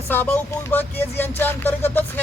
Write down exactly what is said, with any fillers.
साबाऊ उपविभाग केज यांच्या अंतर्गतच